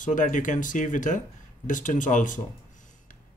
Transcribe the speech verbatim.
so that you can see with a distance also.